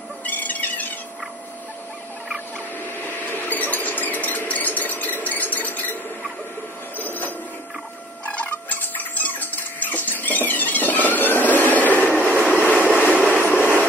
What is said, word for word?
(no speech)